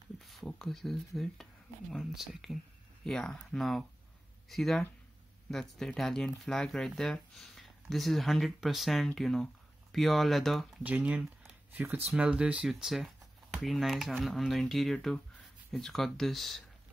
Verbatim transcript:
It focuses it. One second. Yeah, now see that? That's the Italian flag right there. This is one hundred percent, you know, pure leather, genuine. If you could smell this, you'd say pretty nice. And on the interior too, it's got this